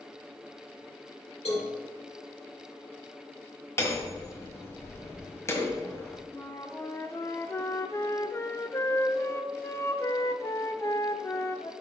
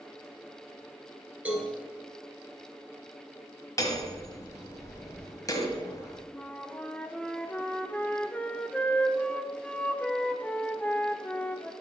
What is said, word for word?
(no speech)